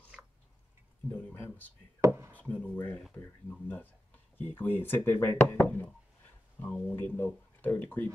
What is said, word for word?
You don't even have a smell. Smell no raspberry, no nothing. Yeah, go ahead, set that right there. You know, I don't want to get no third degree